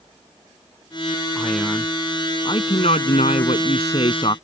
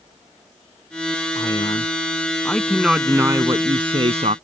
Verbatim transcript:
Ion, I cannot deny what you say, Socrates.